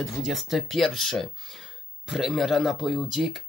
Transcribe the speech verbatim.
dwudziesty pierwszy. Premiera napoju Dzik